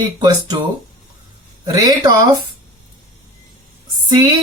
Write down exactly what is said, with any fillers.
equals to rate of C